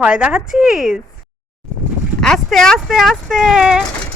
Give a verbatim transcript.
ভয় দেখাচ্ছিস? আস্তে আস্তে আস্তে